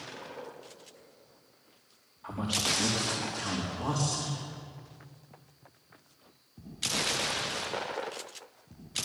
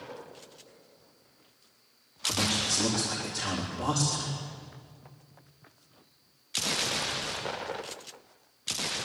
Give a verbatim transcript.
This looks like the town of Boston.